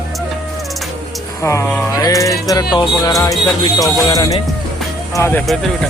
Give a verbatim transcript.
ਹਾਂ ਇਹ ਇੱਧਰ ਟੌਪ ਵਗੈਰਾ, ਇੱਧਰ ਵੀ ਟੌਪ ਵਗੈਰਾ ਨੇ। ਆਹ ਦੇਖੋ ਇੱਧਰ ਵੀ